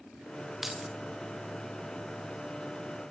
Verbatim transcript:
(no speech)